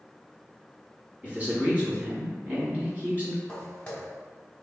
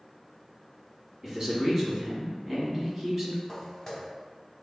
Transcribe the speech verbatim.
If this agrees with him, and he keeps it